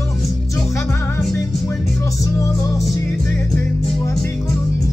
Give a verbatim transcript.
Yo jamás me encuentro solo si te tengo a ti con un